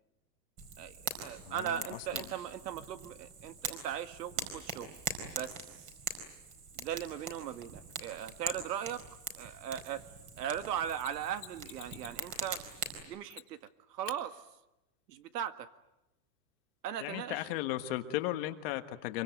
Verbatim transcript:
انا انت انت انت مطلوب، انت انت عايز شغل خد شغل، بس ده اللي ما بيني وما بينك. هتعرض رايك اعرضه على على اهل يعني يعني انت دي مش حتتك خلاص، مش بتاعتك. انا يعني انت تناقش اخر اللي وصلت له اللي انت تتجنب